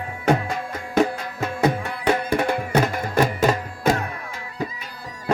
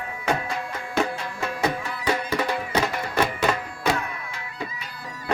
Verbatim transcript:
(no speech)